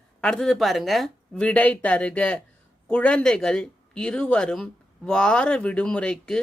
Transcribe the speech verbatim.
அடுத்தது பாருங்க, விடை தருக. குழந்தைகள் இருவரும் வார விடுமுறைக்கு